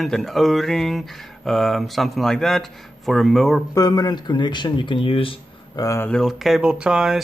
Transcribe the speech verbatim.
an O-ring, um, something like that. For a more permanent connection, you can use uh, little cable ties.